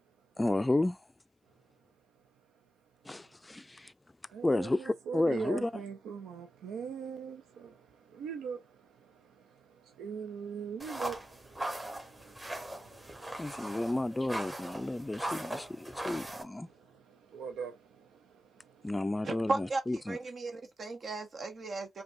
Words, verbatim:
What, who? Where's who? Where's who? I'm finna let my daughter open a little bit. She gonna sleep too, man. What up? No, my daughter gonna sleep. Fuck y'all bringing me in this stank ass, ugly ass.